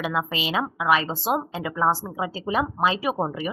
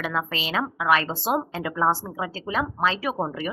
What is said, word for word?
അറിയപ്പെടുന്ന ഫേനം, ribosome, endoplasmic reticulum, മൈറ്റോകോൺട്രിയം